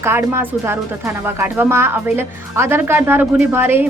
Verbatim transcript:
કાર્ડમાં સુધારો તથા નવા કાઢવામાં આવેલ આધાર કાર્ડ ધારકોને ભારે